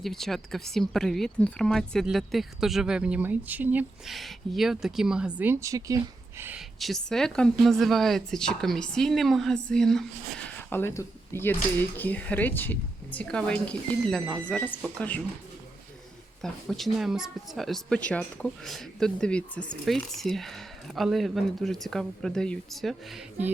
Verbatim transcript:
Дівчатка, всім привіт! Інформація для тих, хто живе в Німеччині. Є такі магазинчики, чи секонд називається, чи комісійний магазин. Але тут є деякі речі цікавенькі і для нас. Зараз покажу. Так, починаємо спочатку. Тут, дивіться, спиці, але вони дуже цікаво продаються. Є